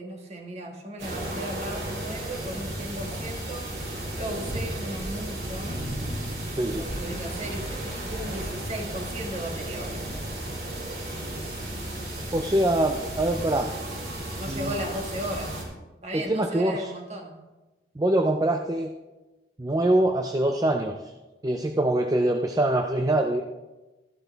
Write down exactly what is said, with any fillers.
No sé, mira, yo me la voy a dar nueve con un cien por ciento, todo seis, no mucho. Sí. Podría ser un dieciséis por ciento de batería. O sea, a ver, pará. No llegó a las doce horas. Está el tema es que vos, vos lo compraste nuevo hace dos años. Y decís como que te lo empezaron a frenar.